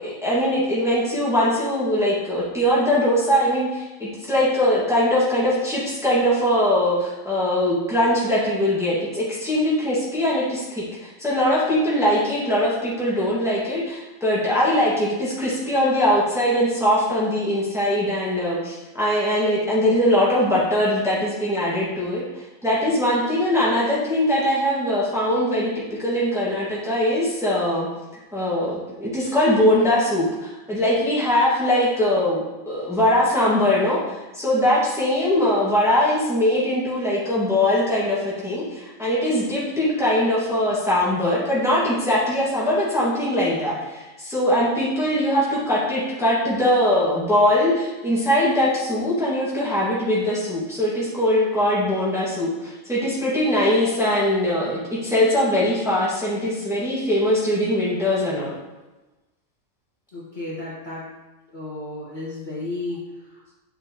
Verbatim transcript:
I mean, it, it makes you once you like uh, tear the dosa. I mean, it's like a kind of kind of chips, kind of a uh, crunch that you will get. It's extremely crispy and it is thick. So a lot of people like it, a lot of people don't like it, but I like it. It is crispy on the outside and soft on the inside, and uh, I and it, and there is a lot of butter that is being added to it. That is one thing, and another thing that I have uh, found very typical in Karnataka is. Uh, uh, it is called bonda soup. Like we have like uh, vada sambar, no? So that same uh, vada is made into like a ball kind of a thing, and it is dipped in kind of a sambar, but not exactly a sambar, but something like that. So and people, you have to cut it, cut the ball inside that soup, and you have to have it with the soup. So it is called called bonda soup. So it is pretty nice, and uh, it sells out very fast, and it is very famous during winters and all. Okay, that that uh, is very